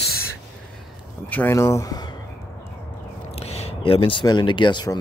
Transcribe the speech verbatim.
I'm trying to, yeah, I've been smelling the gas from